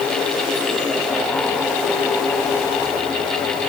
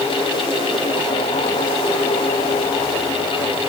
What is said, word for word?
(no speech)